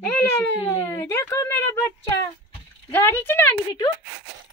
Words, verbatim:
देखो मेरा बच्चा गाड़ी चलानी बेटू